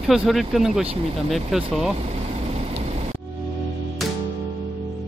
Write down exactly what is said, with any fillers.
매표소를 끄는 곳입니다. 매표소.